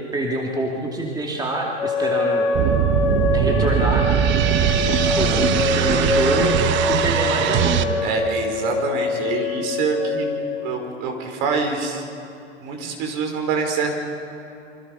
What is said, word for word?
perder um pouco do que deixar esperando retornar. É, exatamente. E isso é o que, é o, é o que faz muitas pessoas não darem certo